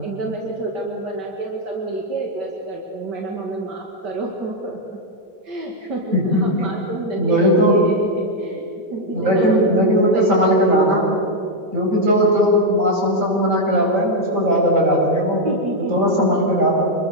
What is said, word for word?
एकदम ऐसे छोटा मुँह बना के हम सब मिलके रिक्वेस्ट करते हैं, मैडम हमें माफ करो। हम मासूम नहीं वही तो। लेकिन लेकिन उनको संभाल कर लाना, क्योंकि जो जो मासूम सा बना के आता है उसको ज्यादा लगाते हैं वो, थोड़ा संभाल कर लाना।